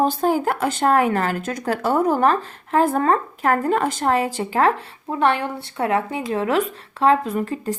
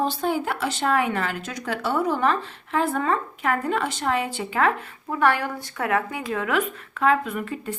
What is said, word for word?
olsaydı aşağı inerdi. Çocuklar, ağır olan her zaman kendini aşağıya çeker. Buradan yola çıkarak ne diyoruz? Karpuzun kütlesi